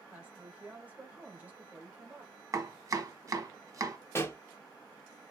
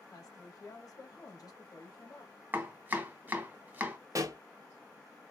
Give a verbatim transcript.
Pastor Rufianos went home just before you came up.